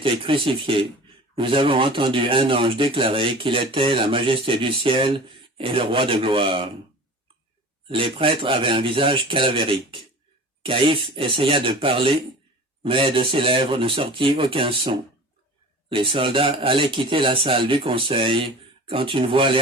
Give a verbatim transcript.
été crucifié, nous avons entendu un ange déclarer qu'il était la majesté du ciel et le roi de gloire. Les prêtres avaient un visage cadavérique. Caïphe essaya de parler, mais de ses lèvres ne sortit aucun son. Les soldats allaient quitter la salle du conseil quand une voix